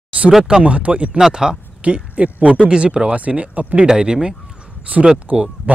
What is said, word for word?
सूरत का महत्व इतना था कि एक पोर्टुगीज़ी प्रवासी ने अपनी डायरी में सूरत को